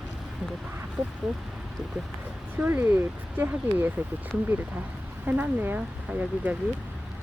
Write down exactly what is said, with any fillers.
이제 다 뽑고 이제 치올리 축제 하기 위해서 이렇게 준비를 다 해놨네요. 다 여기저기.